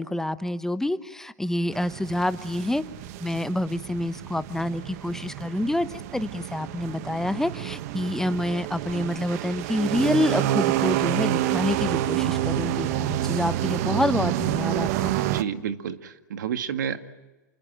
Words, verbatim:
बिल्कुल, आपने जो भी ये अ, सुझाव दिए हैं, मैं भविष्य में इसको अपनाने की कोशिश करूँगी और जिस तरीके से आपने बताया है कि अ, मैं अपने मतलब होता है ना कि रियल खुद को जो है दिखाने की भी कोशिश करूँगी। सुझाव के लिए बहुत-बहुत धन्यवाद आपका। जी, बिल्कुल। भविष्य में